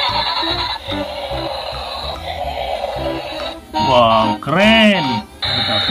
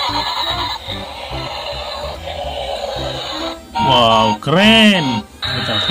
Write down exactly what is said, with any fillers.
Wow, keren.